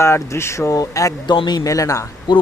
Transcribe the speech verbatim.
আর দৃশ্য একদমই মেলে না। পুরো